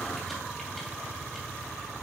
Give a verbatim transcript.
(no speech)